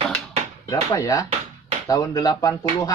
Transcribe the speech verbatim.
berapa ya? Tahun delapan puluhan.